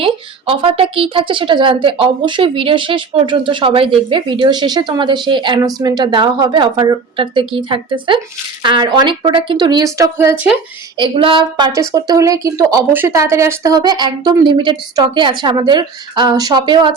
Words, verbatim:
অফারটা কি থাকছে সেটা জানতে অবশ্যই ভিডিও শেষ পর্যন্ত সবাই দেখবে। ভিডিও শেষে তোমাদের সেই অ্যানাউন্সমেন্টটা দেওয়া হবে অফারটাতে কি থাকতেছে। আর অনেক প্রোডাক্ট কিন্তু রিস্টক হয়েছে, এগুলো পারচেস করতে হলে কিন্তু অবশ্যই তাড়াতাড়ি আসতে হবে। একদম লিমিটেড স্টকে আছে, আমাদের শপেও আছে।